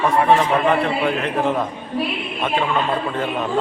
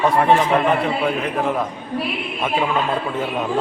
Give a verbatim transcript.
ಮಲ್ಲಾಚಲ ಪ್ರದೇಶ ಇದನ್ನೆಲ್ಲ ಆಕ್ರಮಣ ಮಾಡ್ಕೊಂಡಿದ್ದಾರಲ್ಲ